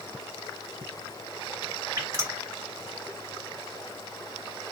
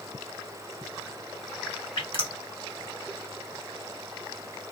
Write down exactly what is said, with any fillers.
(no speech)